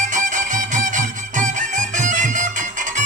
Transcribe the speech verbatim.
(no speech)